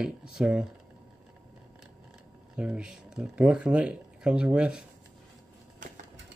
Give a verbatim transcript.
So there's the booklet it comes with.